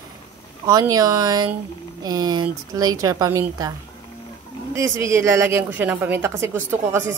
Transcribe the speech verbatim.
onion, and later paminta. This video lalagyan ko siya ng paminta kasi gusto ko kasi